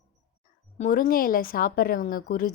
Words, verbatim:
முருங்கை இலை சாப்பிட்றவங்க குருஜி